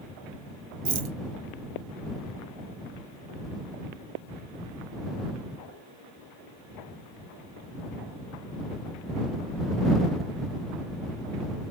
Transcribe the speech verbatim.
(no speech)